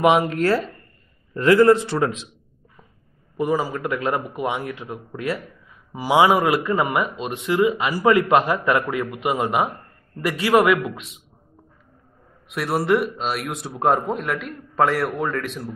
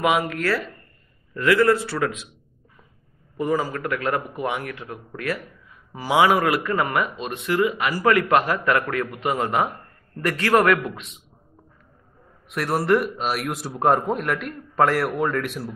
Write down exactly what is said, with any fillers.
வாங்கிய regular students, பொதுவாக நம்மக்கிட்ட ரெகுலராக புக்கு வாங்கிட்டு இருக்கக்கூடிய மாணவர்களுக்கு நம்ம ஒரு சிறு அன்பளிப்பாக தரக்கூடிய புத்தகங்கள் தான் இந்த கிவ் அவே புக்ஸ். ஸோ இது வந்து யூஸ்டு புக்காக இருக்கும், இல்லாட்டி பழைய ஓல்டு எடிஷன் புக்